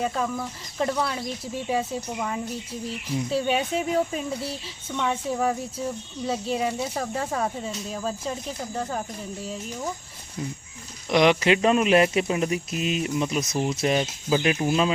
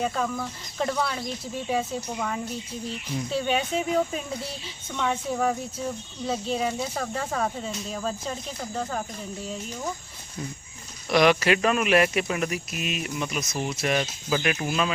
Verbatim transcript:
ਕੰਮ ਕਢਵਾਉਣ ਵਿੱਚ ਵੀ, ਪੈਸੇ ਪਵਾਉਣ ਵਿੱਚ ਵੀ, ਤੇ ਵੈਸੇ ਵੀ ਉਹ ਪਿੰਡ ਦੀ ਸਮਾਜ ਸੇਵਾ ਵਿੱਚ ਲੱਗੇ ਰਹਿੰਦੇ, ਸਭ ਦਾ ਸਾਥ ਦਿੰਦੇ ਆ, ਵੱਧ ਚੜ ਕੇ ਸਭ ਦਾ ਸਾਥ ਦਿੰਦੇ ਆ ਜੀ। ਉਹ ਖੇਡਾਂ ਨੂੰ ਲੈ ਕੇ ਪਿੰਡ ਦੀ ਕੀ ਮਤਲਬ ਸੋਚ ਹੈ? ਵੱਡੇ ਟੂਰਨਾਮੈਂਟ